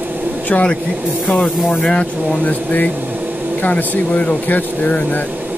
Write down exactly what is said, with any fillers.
try to keep these colors more natural on this bait and kind of see what it'll catch there in that